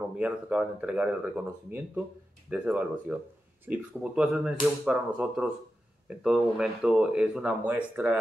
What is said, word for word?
ya nos acaban de entregar el reconocimiento de esa evaluación. Sí. Y pues como tú haces mención, para nosotros en todo momento es una muestra